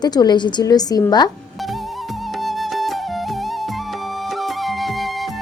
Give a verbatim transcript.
চলে এসেছিল সিম্বা।